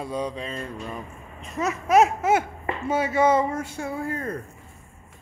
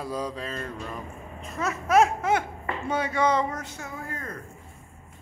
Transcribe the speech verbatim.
I love Aaron Rump. My God, we're still here.